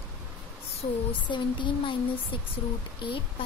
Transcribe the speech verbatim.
So seventeen minus six root eight